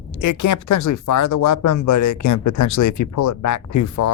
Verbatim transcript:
It can't potentially fire the weapon, but it can potentially, if you pull it back too far,